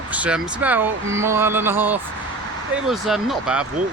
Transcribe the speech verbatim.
Um, it's about a mile and a half. It was um, not a bad walk.